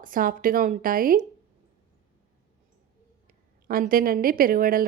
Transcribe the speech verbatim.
సాఫ్ట్గా ఉంటాయి. అంతేనండి పెరుగు వడలు